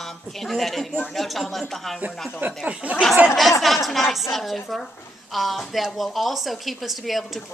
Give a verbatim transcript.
Um, can't do that anymore. No Child Left Behind, we're not going there. That's, that's not tonight's subject. Um, that will also keep us to be able to